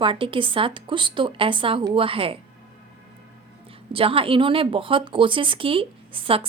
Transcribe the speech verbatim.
Party के साथ कुछ तो ऐसा हुआ है। जहां इन्होंने बहुत कोशिश की, सक्सेस